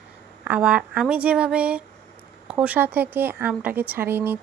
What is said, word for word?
আবার আমি যেভাবে খোসা থেকে আমটাকে ছাড়িয়ে নিচ্ছি